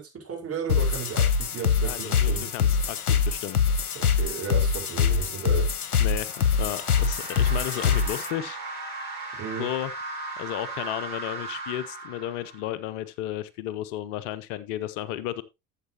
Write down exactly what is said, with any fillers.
jetzt getroffen werde, oder kann ich aktiv die Aspekte? Nein, du, du kannst aktiv bestimmen. Okay, ja, das ist trotzdem nicht so geil. Nee, äh, das, ich meine, das ist irgendwie lustig. Mhm. So, also auch keine Ahnung, wenn du irgendwie spielst mit irgendwelchen Leuten, irgendwelche Spiele, wo es so um Wahrscheinlichkeiten geht, dass du einfach über